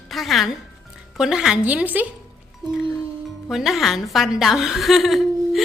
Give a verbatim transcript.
ทหารพลทหารยิ้มสิพลทหารฟันดำ